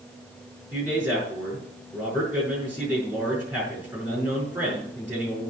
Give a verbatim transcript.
A few days afterward, Robert Goodman received a large package from an unknown friend containing